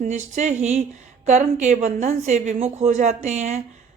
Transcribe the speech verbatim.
निश्चय ही कर्म के बंधन से विमुख हो जाते हैं।